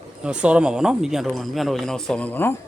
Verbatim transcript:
ဆော်ရမှာပေါ့နော်မီးပြန်ထုတ်မှာမီးပြန်ထုတ်ကျွန်တော်ဆော်မှာပေါ့နော်